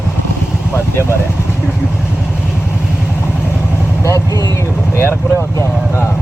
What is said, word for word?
പദ്യം പറയാം ഏറെക്കുറെ ഒക്കെ